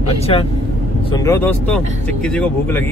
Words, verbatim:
अच्छा सुन रहे हो दोस्तों, चिक्की जी को भूख लगी।